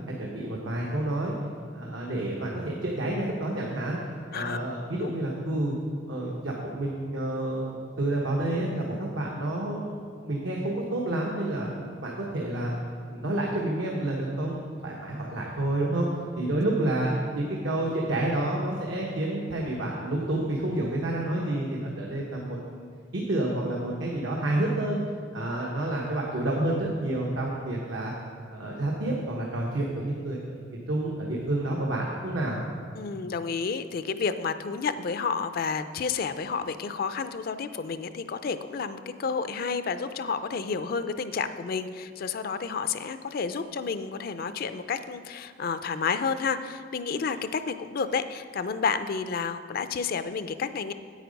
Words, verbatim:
phải chuẩn bị một vài câu nói à, để bạn có thể chữa cháy ngay lúc đó chẳng hạn. À, ví dụ như là ừ, uh, giọng của mình uh, từ vào đây giọng của các bạn nó mình nghe không có tốt lắm, nên là bạn có thể là nói lại cho mình nghe một lần được không? Phải phải hỏi lại thôi, đúng không? Thì đôi lúc là những cái câu chữa cháy đó nó sẽ khiến thay vì bạn lúng túng vì không hiểu người ta đang nói gì thì nó trở nên là một ý tưởng hoặc là một cái gì đó hài hước hơn. À, nó làm cho bạn chủ động hơn rất nhiều trong việc là uh, giao tiếp hoặc là trò chuyện với những người ở miền Trung ở địa phương đó của bạn, đúng không nào? Ừm, đồng ý. Thì cái việc mà thú nhận với họ và chia sẻ với họ về cái khó khăn trong giao tiếp của mình ấy, thì có thể cũng là một cái cơ hội hay và giúp cho họ có thể hiểu hơn cái tình trạng của mình. Rồi sau đó thì họ sẽ có thể giúp cho mình có thể nói chuyện một cách, ờ, thoải mái hơn ha. Mình nghĩ là cái cách này cũng được đấy. Cảm ơn bạn vì là đã chia sẻ với mình cái cách này nha.